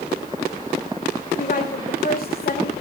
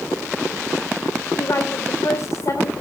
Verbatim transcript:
He writes the first seven